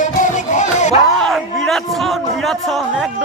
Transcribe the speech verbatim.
বিরাট sound বিরাট sound একদম